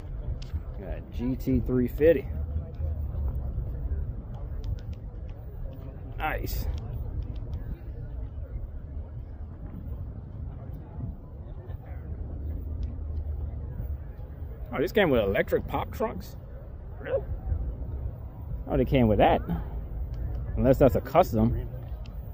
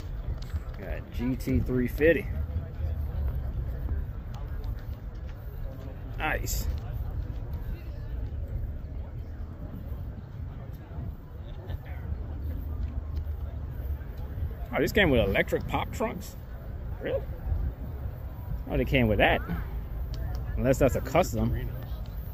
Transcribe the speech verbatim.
Got G T three fifty. Nice. Oh, this came with electric pop trunks? Really? Oh, they came with that. Unless that's a custom.